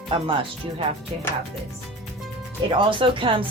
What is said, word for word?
a must. You have to have this. It also comes